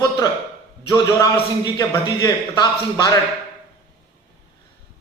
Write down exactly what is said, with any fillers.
पुत्र जो जोरावर सिंह जी के भतीजे प्रताप सिंह बारट